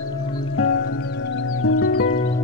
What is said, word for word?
(no speech)